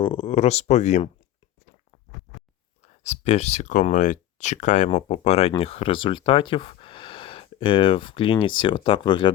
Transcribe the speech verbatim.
розповім. З персиком ми чекаємо попередніх результатів. В клініці отак виглядає